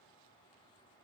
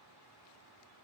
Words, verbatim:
(no speech)